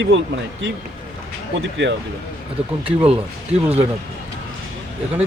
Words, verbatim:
কি বল মানে কি প্রতিক্রিয়া দিবেন? এতক্ষণ কি বললাম, কি বুঝলেন আপনি? এখানে